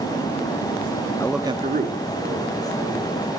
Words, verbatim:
I look at the read.